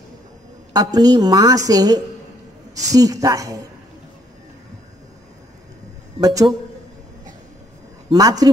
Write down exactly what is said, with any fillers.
अपनी मां से सीखता है। बच्चों, मातृ